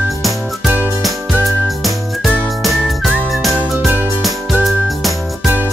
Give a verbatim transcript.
(no speech)